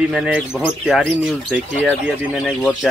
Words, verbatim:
मैंने एक बहुत प्यारी न्यूज़ देखी है। अभी अभी मैंने एक बहुत